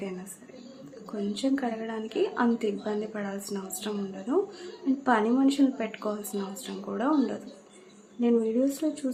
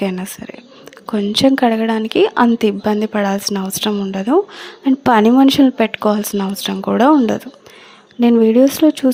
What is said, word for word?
అయినా సరే కొంచెం కడగడానికి అంత ఇబ్బంది పడాల్సిన అవసరం ఉండదు అండ్ పని మనుషులు పెట్టుకోవాల్సిన అవసరం కూడా ఉండదు. నేను వీడియోస్లో చూ